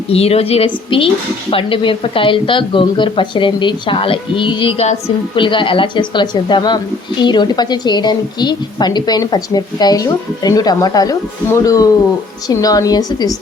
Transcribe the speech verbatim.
ఈరోజు రెసిపీ పండు మిరపకాయలతో గోంగూర పచ్చడి అండి. చాలా ఈజీగా సింపుల్గా ఎలా చేసుకోవాలో చూద్దామా. ఈ రోటి పచ్చడి చేయడానికి పండిపోయిన పచ్చిమిరపకాయలు, రెండు టమాటాలు, మూడు చిన్న ఆనియన్స్ తీసుకుంటాం.